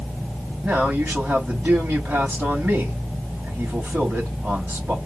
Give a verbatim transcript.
Now you shall have the doom you passed on me. And he fulfilled it on the spot.